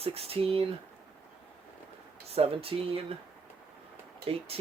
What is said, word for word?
sixteen, seventeen, eighteen.